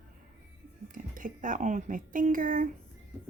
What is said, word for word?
I'm going to pick that one with my finger.